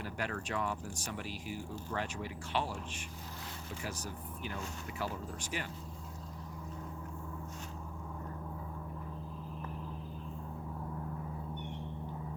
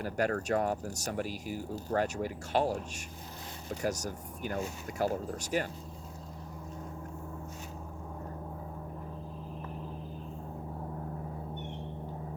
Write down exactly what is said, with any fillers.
a better job than somebody who, who graduated college because of, you know, the color of their skin.